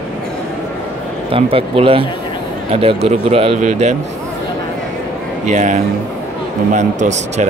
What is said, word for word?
Tampak pula ada guru-guru Al-Wildan yang memantau secara